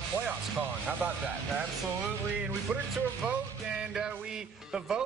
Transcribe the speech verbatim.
Playoffs, Colin. How about that? Absolutely. And we put it to a vote, and uh, we the vote.